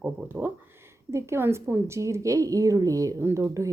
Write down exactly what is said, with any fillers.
ಹಾಕ್ಕೋಬೋದು. ಇದಕ್ಕೆ ಒಂದು ಸ್ಪೂನ್ ಜೀರಿಗೆ, ಈರುಳ್ಳಿ ಒಂದು ದೊಡ್ಡ